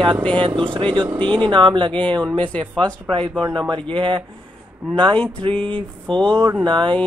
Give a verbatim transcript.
आते हैं दूसरे जो तीन इनाम लगे हैं उनमें से फर्स्ट प्राइज बॉन्ड नंबर ये है नाइन थ्री फोर नाइन